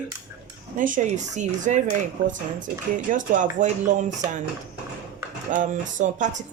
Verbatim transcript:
make sure you sieve. It's very very important, okay, just to avoid lumps and um some particles